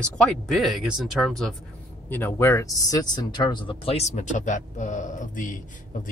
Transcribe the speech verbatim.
is quite big, is in terms of, you know, where it sits in terms of the placement of that uh, of the of the